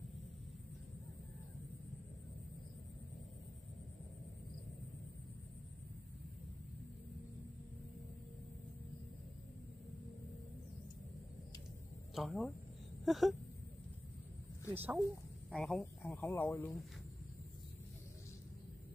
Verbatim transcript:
Trời ơi. Cái xấu, ăn không ăn không lôi luôn.